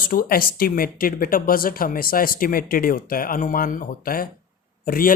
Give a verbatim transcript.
to estimated, बेटा budget हमेशा estimated ही होता है, अनुमान होता है, रियल